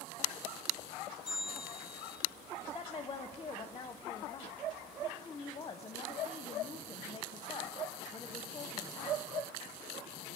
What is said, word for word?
That may well appear what now appears not. That's who he was, and what a thing you moved him to make the start when it was taken.